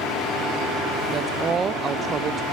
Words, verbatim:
That's all our trouble.